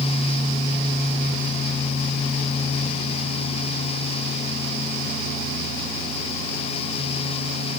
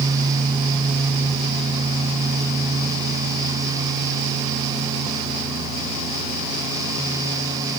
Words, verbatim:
(no speech)